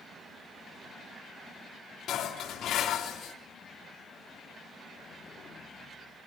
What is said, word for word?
(no speech)